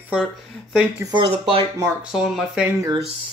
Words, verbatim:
for thank you for the bite marks on my fingers.